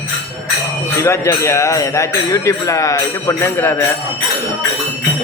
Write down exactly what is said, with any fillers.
சிவாச்சாரியா ஏதாச்சும் யூடியூப்ல இது பண்ணுங்கிறாரு.